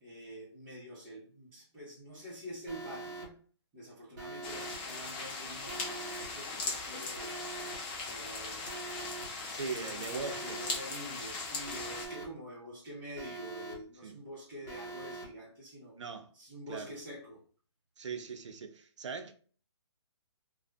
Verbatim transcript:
eh, medios, el, pues no sé si es el bar, desafortunadamente. Sí, el negocio. Es que como de bosque medio, no sí. es un bosque de árboles gigantes, sino no, es un bosque claro. seco. Sí, sí, sí, sí. ¿Sabes?